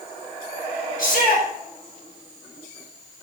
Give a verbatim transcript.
Shit!